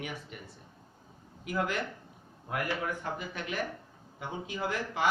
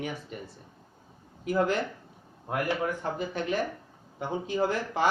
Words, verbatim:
Continuous টেন্সে কি হবে? হোয়াইলের পরে সাবজেক্ট থাকলে তখন কি হবে?